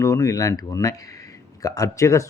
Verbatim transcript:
లోనూ ఇలాంటివి ఉన్నాయి. ఇక అర్చక